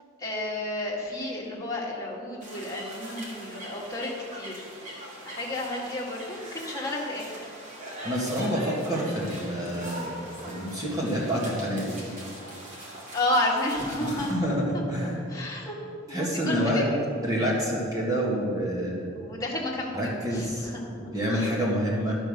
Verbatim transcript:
آآ في اللي هو العود والقانون والأوتار الكتير، حاجة هادية برضه ممكن تشغّلك كآخر. أنا الصراحة بافكّر في ال في الموسيقى اللي هي بتاعة البنات. آه عارفاها. تحس إن موسيقى البنات الواحد relaxed كده وداخل مكان مهم. ومركّز، بيعمل حاجة مهمة.